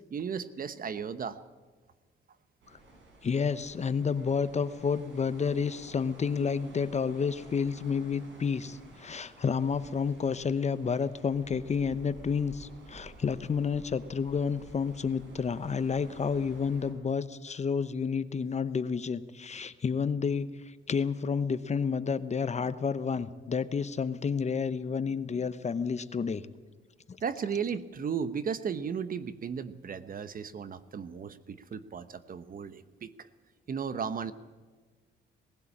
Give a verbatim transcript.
Universe blessed Ayodhya. Yes, and the birth of fourth brother is something like that always fills me with peace. Rama from Kaushalya, Bharat from Keki and the twins, Lakshmana and Shatrughan from Sumitra. I like how even the birth shows unity, not division. Even they came from different mother, their heart were one. That is something rare even in real families today. That's really true because the unity between the brothers is one of the most beautiful parts of the whole epic. You know, Raman